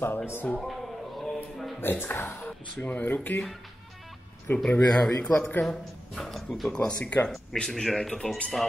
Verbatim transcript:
Pálesu. Vecka. Tu si máme ruky. Tu prebieha výkladka. A túto klasika. Myslím, že aj toto obstáva.